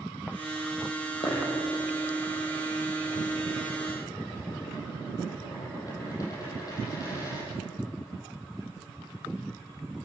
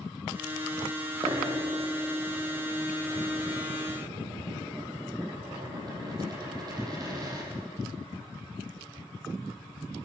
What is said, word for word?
(no speech)